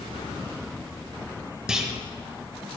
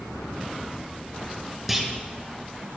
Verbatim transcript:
(no speech)